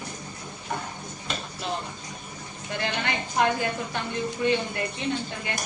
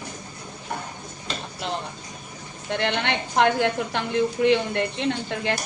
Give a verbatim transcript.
आपला बघा. तर याला ना एक फास्ट गॅसवर चांगली उकळी येऊन द्यायची. नंतर गॅस